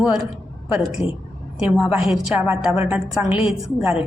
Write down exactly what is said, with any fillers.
वर परतले तेव्हा बाहेरच्या वातावरणात चांगलेच गारठले.